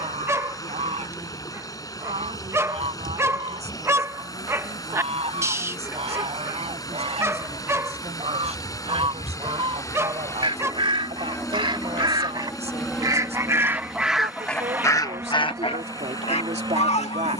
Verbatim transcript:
Earthquake and was badly rocked.